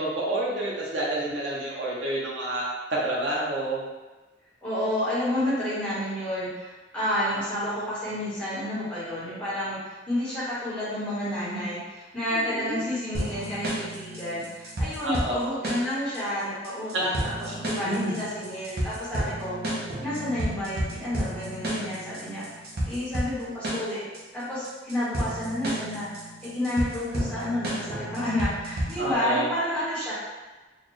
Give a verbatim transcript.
Pa-order ta's dadalhin na lang niyo yung order ng mga katrabaho. Oo, alam mo na-try namin 'yun. Ah, yung asawa ko kasi minsan alam mo ba 'yun, yung parang hindi siya katulad ng mga nanay na talagang sisingilin kahit kaibigan. Ayun, Oo. nagpa-book na lang siya, nagpa-utang tapos 'di ba hindi nasingil. Tapos sabi ko, "Nasaan na yung bayad ni ano, ganyan, ganyan." Sabi niya, eh, sabi bukas ulit. Tapos kinabukasan na naman na, eh, ginamit daw dun sa ano, nagkasakit ng anak. 'Di ba, yung Oo. parang ano siya